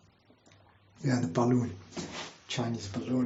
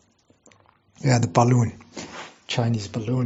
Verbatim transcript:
Yeah, the balloon, Chinese balloon.